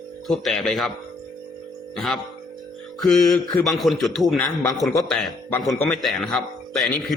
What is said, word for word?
ทูบแตกเลยครับนะครับคือคือบางคนจุดทูบนะบางคนก็แตกบางคนก็ไม่แตกนะครับแต่นี่คือ